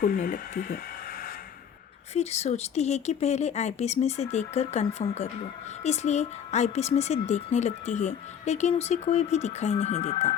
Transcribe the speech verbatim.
फूलने लगती है। फिर सोचती है कि पहले आईपीएस में से देखकर कंफर्म कर लूँ, इसलिए आईपीएस में से देखने लगती है, लेकिन उसे कोई भी दिखाई नहीं देता।